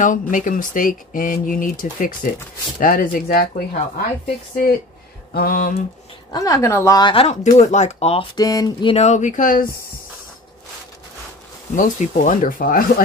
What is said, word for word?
know, make a mistake and you need to fix it. That is exactly how I fix it. Um, I'm not gonna lie, I don't do it like often, you know, because most people underfile.